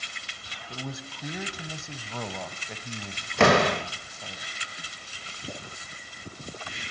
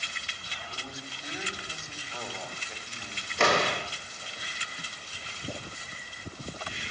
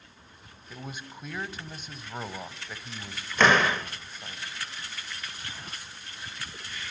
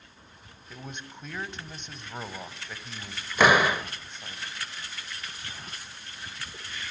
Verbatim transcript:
It was clear to Missus Verloc that he was perfectly silent.